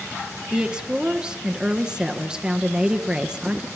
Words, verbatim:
The explorers and early settlers found a native race occupied